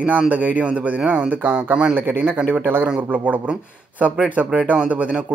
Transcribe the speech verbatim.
அந்த கைடியும் வந்து பார்த்தீங்கன்னா வந்து கமெண்ட்டில் கேட்டிங்கன்னா கண்டிப்பாக டெலகிராம் குரூப்பில் போட போகிறோம். செப்பரேட் செப்பரேட்டாக வந்து பார்த்தீங்கன்னா